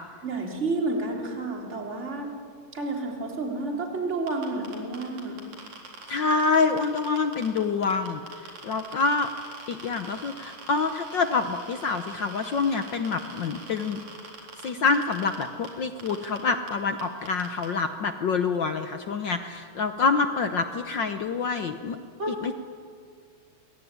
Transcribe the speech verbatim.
เหนื่อยที่เหมือนกันค่ะแต่ว่าการแข่งขันเขาสูงมากแล้วก็เป็นดวงอะเราว่าใช่อ้วนก็ว่ามันเป็นดวงแล้วก็อีกอย่างก็คืออ๋อถ้าเกิดบอกบอกพี่สาวสิคะว่าช่วงเนี้ยเป็นแบบเหมือนเป็นซีซั่นสำหรับแบบพวกรีครูดเขาแบบตะวันออกกลางเขารับแบบรัวๆเลยค่ะช่วงเนี้ยแล้วก็มาเปิดรับที่ไทยด้วยอีกไม่